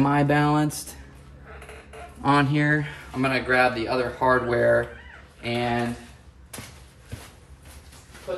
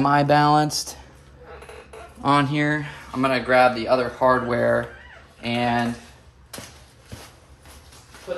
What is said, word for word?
semi-balanced on here. I'm gonna grab the other hardware and